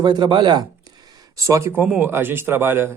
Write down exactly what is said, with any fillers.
vai trabalhar. Só que como a gente trabalha